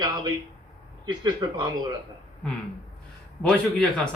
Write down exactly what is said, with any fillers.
क्या भाई किस किस पे काम हो रहा था। बहुत शुक्रिया खान।